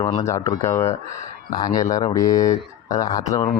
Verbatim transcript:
மாதிரிலாம் சாப்பிட்ருக்காவ. நாங்கள் எல்லோரும் அப்படியே அது ஆற்றுல வர